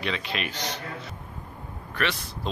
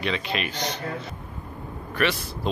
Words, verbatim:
get a case. Chris, the